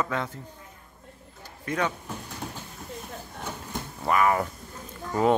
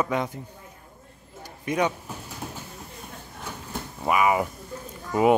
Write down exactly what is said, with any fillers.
up, Matthew. Feet up. Wow. Cool.